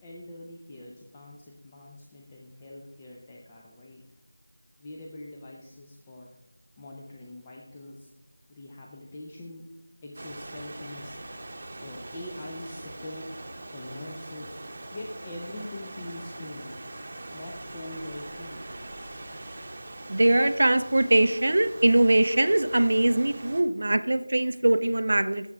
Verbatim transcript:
elderly care, Japan's advancement in healthcare tech are wide. Wearable devices for monitoring vitals, rehabilitation, exoskeletons, uh, A I support for nurses, yet everything feels new, not old or finished. Their transportation innovations amaze me too. Maglev trains floating on magnet